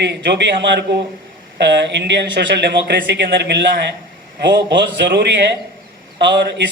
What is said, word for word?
जो भी हमारे को इंडियन सोशल डेमोक्रेसी के अंदर मिलना है वो बहुत ज़रूरी है और इस